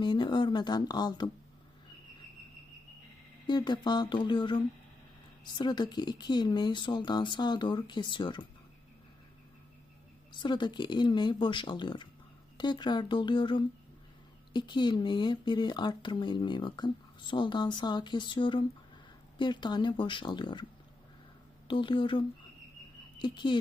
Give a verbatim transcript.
ilmeğini örmeden aldım. Bir defa doluyorum. Sıradaki iki ilmeği soldan sağa doğru kesiyorum. Sıradaki ilmeği boş alıyorum. Tekrar doluyorum. iki ilmeği, biri arttırma ilmeği, bakın. Soldan sağa kesiyorum. Bir tane boş alıyorum. Doluyorum. iki